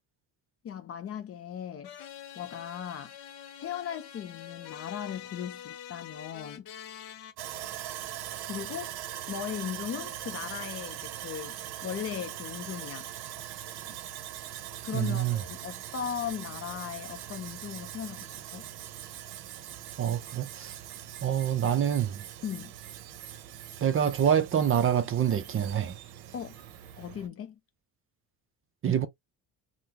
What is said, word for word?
야, 만약에 너가 태어날 수 있는 나라를 고를 수 있다면, 그리고 너의 인종은 그 나라의 이제 그 원래의 그 인종이야. 그러면 음, 어떤 나라의 어떤 인종으로 태어나고 싶어? 어, 그래? 어, 나는 응. 내가 좋아했던 나라가 두 군데 있기는 해. 어, 어딘데? 일본?